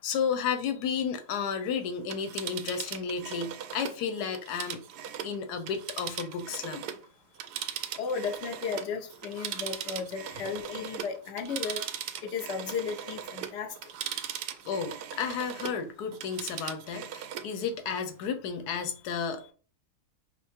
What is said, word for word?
So, have you been uh, reading anything interesting lately? I feel like I'm in a bit of a book slump. Oh, definitely. I just finished the project Hell by Andy Weir. It is absolutely fantastic. Oh, I have heard good things about that. Is it as gripping as the